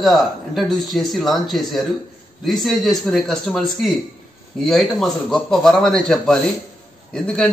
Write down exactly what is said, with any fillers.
Introduce చేసి launch చేశారు. Resale చేసుకునే కస్టమర్స్కి ఈ ఐటమ్ అసలు గొప్ప వరం అనే చెప్పాలి. ఎందుకంటే